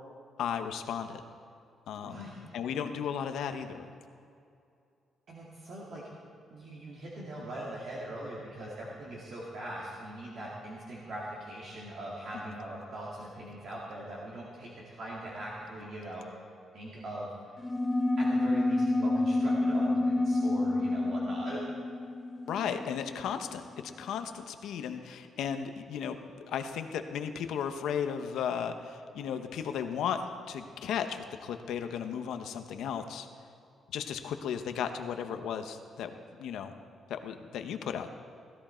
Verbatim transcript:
I responded. Um, and we don't do a lot of that either. Mhm. at the very least, well-constructed arguments or, you know, whatnot. Right, and it's constant. It's constant speed, and and you know, I think that many people are afraid of uh, you know the people they want to catch with the clickbait are going to move on to something else just as quickly as they got to whatever it was that you know that was that you put out.